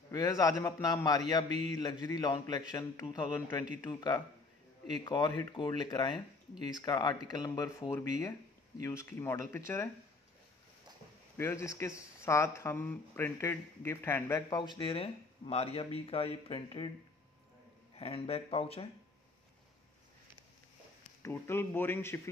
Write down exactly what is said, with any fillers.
Viewers, आज हम अपना Maria B luxury lawn collection दो हज़ार बाईस का एक और हिट कोड लेकर आए हैं। ये इसका आर्टिकल नंबर फोर बी है। ये उसकी मॉडल पिक्चर है। व्यूअर्स, इसके साथ हम प्रिंटेड गिफ्ट हैंडबैग पाउच दे रहे हैं। मारिया बी का ये प्रिंटेड हैंडबैग पाउच है। Total boring शिफलिंग